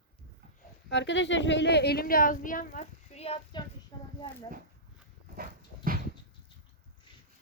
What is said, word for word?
Arkadaşlar şöyle elimde az bir yem var. Şuraya atacağım işte yerler.